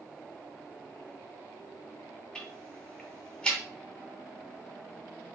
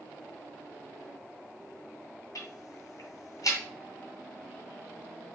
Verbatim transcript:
(no speech)